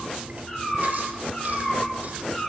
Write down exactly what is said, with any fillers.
(no speech)